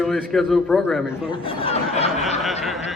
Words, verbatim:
Scheduled programming, folks.